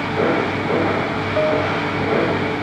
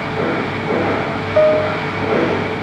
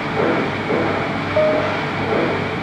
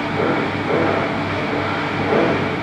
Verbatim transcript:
(no speech)